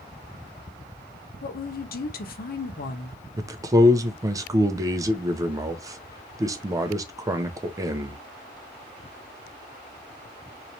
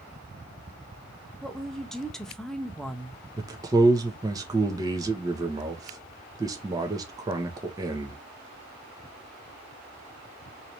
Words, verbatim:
What will you do to find one? At the close of my school days at Rivermouth, this modest chronicle ends.